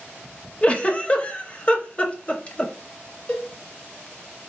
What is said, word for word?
(no speech)